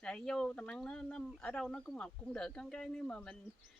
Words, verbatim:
Tại vô tầm ăn nó, nó ở đâu nó cũng mọc cũng được, con cái nếu mà mình